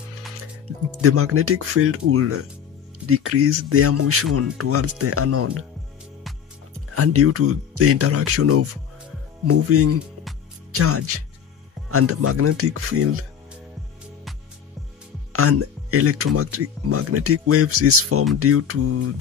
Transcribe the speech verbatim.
The magnetic field will decrease their motion towards the anode, and due to the interaction of moving charge and the magnetic field, an electromagnetic waves is formed due to